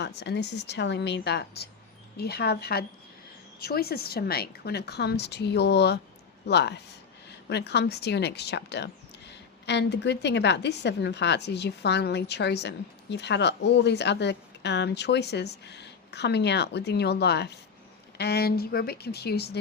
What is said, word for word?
And this is telling me that you have had choices to make when it comes to your life, when it comes to your next chapter. And the good thing about this Seven of Hearts is you've finally chosen. You've had all these other um, choices coming out within your life, and you were a bit confused